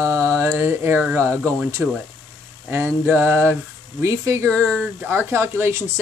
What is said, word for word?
uh, air uh, going to it. And uh, we figured our calculations